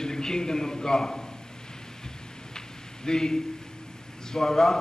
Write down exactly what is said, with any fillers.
to the kingdom of God. The Svara